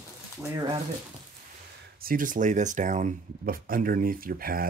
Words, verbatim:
layer out of it. So you just lay this down underneath your pad.